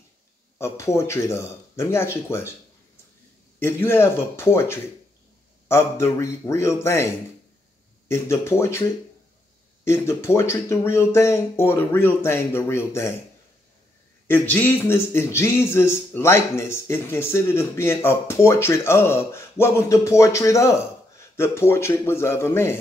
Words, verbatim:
a portrait of, let me ask you a question. If you have a portrait of the re real thing, is the portrait, is the portrait the real thing or the real thing the real thing? If Jesus, if Jesus' likeness is considered as being a portrait of, what was the portrait of? The portrait was of a man.